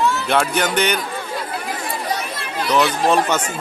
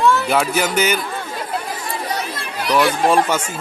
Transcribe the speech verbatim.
গার্জিয়ানদের দশ বল পাসিং